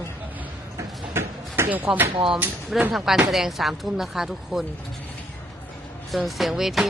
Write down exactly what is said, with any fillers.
เตรียมความพร้อมเริ่มทำการแสดงสามทุ่มนะคะทุกคนส่วนเสียงเวที